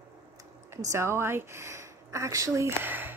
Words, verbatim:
And so I actually